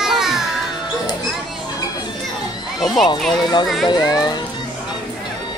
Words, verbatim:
Hổ mòn rồi, lo trong đây à.